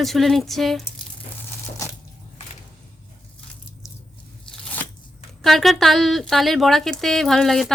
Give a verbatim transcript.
ছুলে নিচ্ছে। কার কার তাল তালের বড়া খেতে ভালো লাগে?